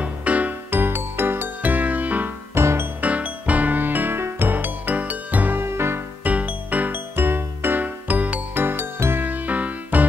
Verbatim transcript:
(no speech)